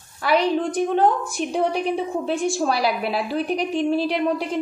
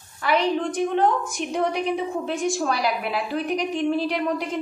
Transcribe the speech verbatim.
আর এই লুচিগুলো সিদ্ধ হতে কিন্তু খুব বেশি সময় লাগবে না, দুই থেকে তিন মিনিটের মধ্যে কিন্তু